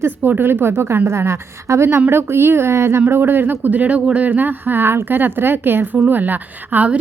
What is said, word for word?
സ്പോട്ടുകളിൽ പോയപ്പോൾ കണ്ടതാണ്. അപ്പോൾ നമ്മുടെ ഈ നമ്മുടെ കൂടെ വരുന്ന കുതിരയുടെ കൂടെ വരുന്ന ആൾക്കാർ അത്ര കെയർഫുള്ളും അല്ല. അവർ